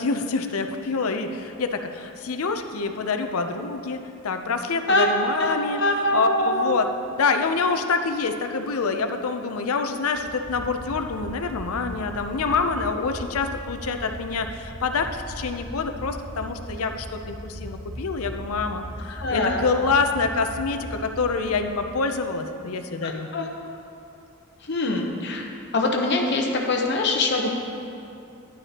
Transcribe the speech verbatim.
все, что я купила. И я так, сережки подарю подруге, так, браслет подарю маме. А, вот. Да, и у меня уже так и есть, так и было. Я потом думаю, я уже, знаешь, вот этот набор Dior, думаю, наверное, маме отдам. У меня мама она очень часто получает от меня подарки в течение года, просто потому что я что-то импульсивно купила. Я говорю, мама, это классная косметика, которую я не попользовалась, но я тебе дарю. Хм. А вот у меня есть такой, знаешь, еще